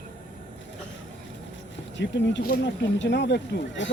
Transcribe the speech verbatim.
চিপটা নিচু কর না, একটু নিচে নামাবে একটু।